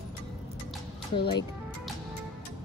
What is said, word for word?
for like